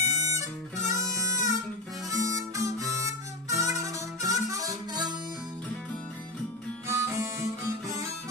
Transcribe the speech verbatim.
(no speech)